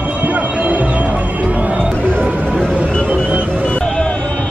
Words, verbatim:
(no speech)